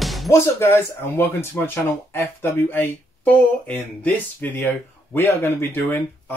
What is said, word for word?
What's up guys, and welcome to my channel F W A four. In this video we are going to be doing